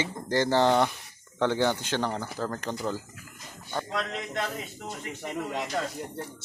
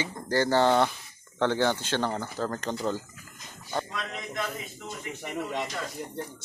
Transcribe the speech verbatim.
Then, uh, lalagyan natin siya ng ano, thermite control. At one liter is two hundred sixty-two liters.